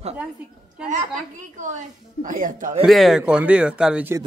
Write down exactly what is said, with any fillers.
Ya, sí. ¿Qué onda acá? Ahí está, ¿ves? Bien escondido está el bichito.